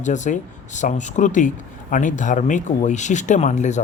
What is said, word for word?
राज्याचे सांस्कृतिक आणि धार्मिक वैशिष्ट्य मानले जाते।